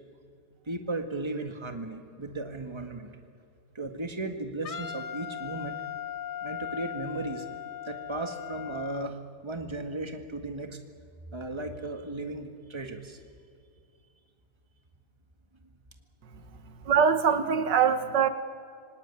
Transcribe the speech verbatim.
people to live in harmony with the environment, to appreciate the blessings of each moment, and to create memories that pass from uh, one generation to the next uh, like uh, living treasures. Well, something else that